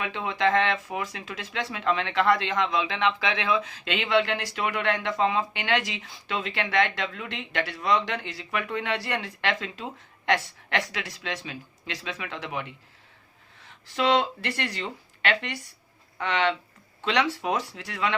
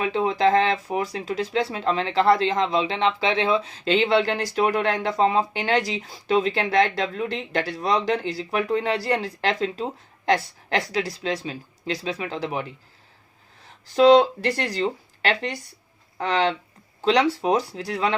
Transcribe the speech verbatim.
Equal to होता है force into displacement. और मैंने कहा जो यहाँ वर्क डन आप कर रहे हो यही वर्क डन स्टोर्ड हो रहा है in the form of energy, तो we can write W D that is work done is equal to energy and is F into S, S is the displacement displacement of the body. So this is you, F is coulomb's force which is one